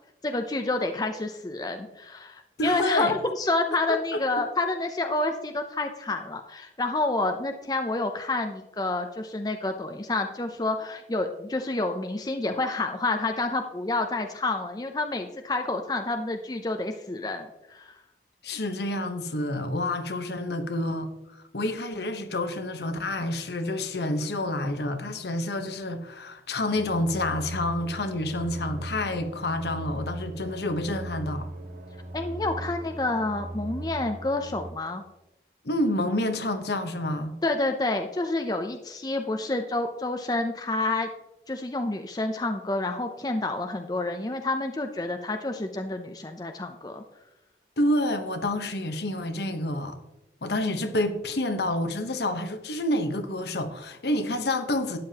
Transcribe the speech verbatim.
这个剧就得开始死人。因为他说他的那个他的那些 O S T 都太惨了，然后我那天我有看一个就是那个抖音上就说有就是有明星也会喊话他，让他不要再唱了，因为他每次开口唱他们的剧就得死人。是这样子，哇，周深的歌，我一开始认识周深的时候，他还是就选秀来着，他选秀就是唱那种假腔，唱女生腔，太夸张了，我当时真的是有被震撼到。哎，你有看那个《蒙面歌手》吗？嗯，蒙面唱将是吗？对对对，就是有一期不是周周深他就是用女生唱歌，然后骗倒了很多人，因为他们就觉得他就是真的女生在唱歌。对，我当时也是因为这个，我当时也是被骗到了。我真的在想，我还说这是哪个歌手？因为你看，像邓紫